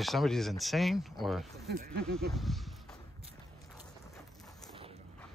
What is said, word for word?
Somebody's insane or